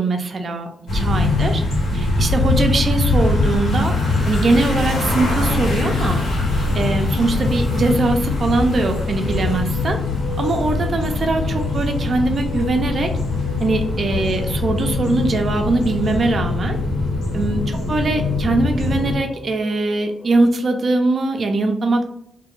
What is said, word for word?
mesela iki aydır. İşte hoca bir şey sorduğunda hani genel olarak sınıfa soruyor ama e, sonuçta bir cezası falan da yok hani bilemezsen. Ama orada da mesela çok böyle kendime güvenerek hani e, sorduğu sorunun cevabını bilmeme rağmen e, çok böyle kendime güvenerek e, yanıtladığımı yani yanıtlamak